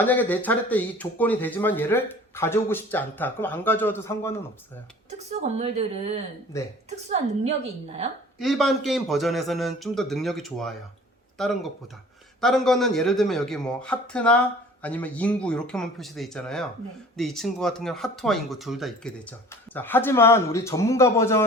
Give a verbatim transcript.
만약에 내 차례 때 이 조건이 되지만 얘를 가져오고 싶지 않다. 그럼 안 가져와도 상관은 없어요. 특수 건물들은 네. 특수한 능력이 있나요? 일반 게임 버전에서는 좀 더 능력이 좋아요. 다른 것보다. 다른 거는 예를 들면 여기 뭐 하트나 아니면 인구 이렇게만 표시되어 있잖아요. 네. 근데 이 친구 같은 경우는 하트와 인구 둘 다 있게 되죠. 자, 하지만 우리 전문가 버전